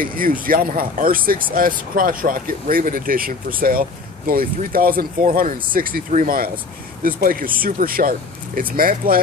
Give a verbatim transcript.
Used Yamaha R six S Crotch Rocket Raven Edition for sale with only three thousand four hundred sixty-three miles. This bike is super sharp. It's matte black.